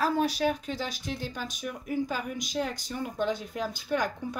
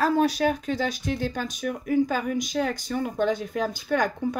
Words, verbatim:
à moins cher que d'acheter des peintures une par une chez Action. Donc voilà, j'ai fait un petit peu la comparaison